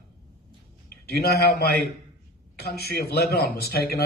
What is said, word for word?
Do you know how my country of Lebanon was taken over?